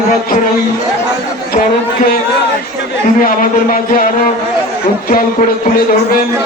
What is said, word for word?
এই চরণকে তিনি আমাদের মাঝে আরো উজ্জ্বল করে তুলে ধরবেন।